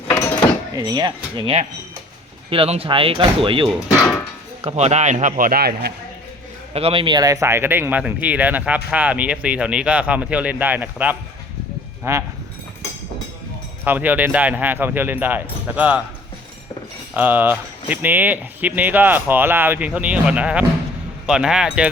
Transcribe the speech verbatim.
อย่างเงี้ยอย่างเงี้ยที่เราต้องใช้ก็สวยอยู่ก็พอได้นะครับพอได้นะฮะแล้วก็ไม่มีอะไรสายกระเด้งมาถึงที่แล้วนะครับถ้ามี เอฟ ซี แถวนี้ก็เข้ามาเที่ยวเล่นได้นะครับฮะเข้ามาเที่ยวเล่นได้นะฮะเข้ามาเที่ยวเล่นได้แล้วก็เอ่อคลิปนี้คลิปนี้ก็ขอลาไปเพียงเท่านี้ก่อนนะครับก่อนนะฮะเจอ